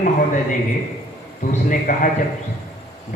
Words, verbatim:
महोदय देंगे। तो उसने कहा जब